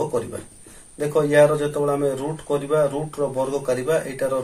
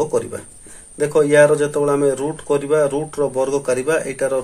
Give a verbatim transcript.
करबा देखो यार जतबेला हमें रूट करबा रूट रो वर्ग करबा एटार